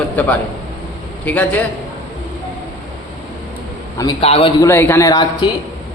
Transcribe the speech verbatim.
করতে পারে। ঠিক আছে, আমি কাগজগুলো এখানে রাখছি।